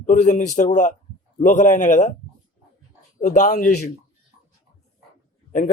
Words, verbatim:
Tourism minister కూడా local ఆయన కదా, దానం చేసిండు.